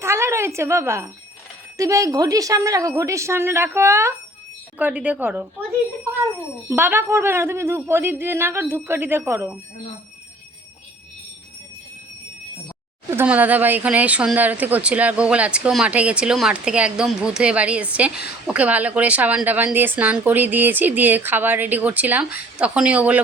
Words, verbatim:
থালা রয়েছে বাবা, তুমি এই ঘটির সামনে রাখো, ঘটির সামনে রাখো, ধূপকাঠিতে করো। বাবা করবে না, তুমি প্রদীপ দিয়ে না করো, ধূপকাঠিতে করো। তো তোমার দাদাভাই এখানে সন্ধ্যা আরতি করছিল, আর গোগল আজকেও মাঠে গেছিলো, মাঠ থেকে একদম ভূত হয়ে বাড়ি এসছে। ওকে ভালো করে সাবান টাবান দিয়ে স্নান করিয়ে দিয়েছি, দিয়ে খাবার রেডি করছিলাম, তখনই ও বললো